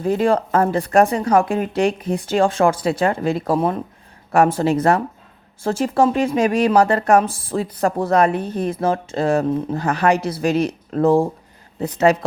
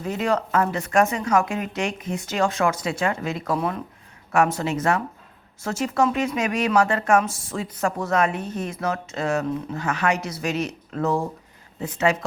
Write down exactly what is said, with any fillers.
Video I am discussing how can we take history of short stature, very common, comes on exam. So chief complaints, maybe mother comes with suppose Ali, he is not, um, height is very low, this type